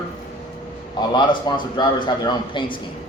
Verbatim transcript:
A lot of sponsored drivers have their own paint scheme.